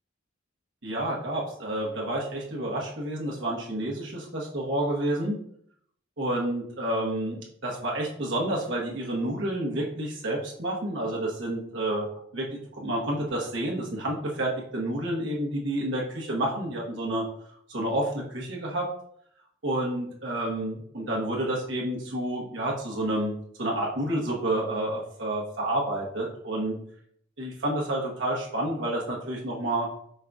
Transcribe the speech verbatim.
Ja, gab's. Äh, da war ich echt überrascht gewesen. Das war 'n chinesisches Restaurant gewesen und, ähm, das war echt besonders, weil die ihre Nudeln wirklich selbst machen. Also, das sind, äh, wirklich man konnte das sehen, das sind handgefertigte Nudeln eben, die die in der Küche machen. Die hatten so 'ne so 'ne offene Küche gehabt und, ähm und dann wurde das eben zu ja, zu so 'nem zu 'ner Art Nudelsuppe, äh, ver verarbeitet und ich fand das halt total spannend, weil das natürlich noch mal